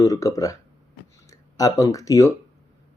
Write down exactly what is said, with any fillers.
નૂર કપરા। આ પંક્તિઓ